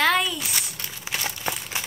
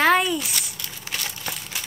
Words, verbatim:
Guys,